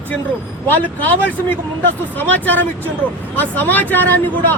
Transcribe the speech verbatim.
ఇచ్చిండ్రు, వాళ్ళు కావాల్సి మీకు ముందస్తు సమాచారం ఇచ్చిండ్రు. ఆ సమాచారాన్ని కూడా